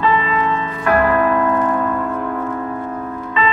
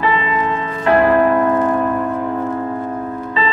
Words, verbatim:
(no speech)